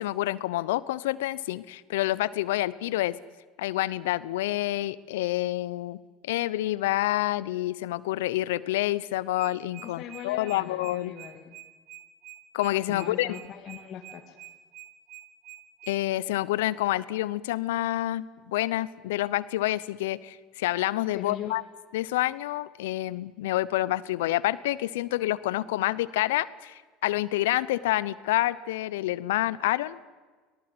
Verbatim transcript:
Se me ocurren como dos con suerte en sync, pero los Backstreet Boys al tiro es I Want It That Way, eh, Everybody, se me ocurre Irreplaceable, Inconsolable. Como que se me no, ocurren. No las cacho. Eh, se me ocurren como al tiro muchas más buenas de los Backstreet Boys, así que si hablamos de boy bands de esos años, eh, me voy por los Backstreet Boys. Aparte que siento que los conozco más de cara. A los integrantes estaba Nick Carter, el hermano Aaron,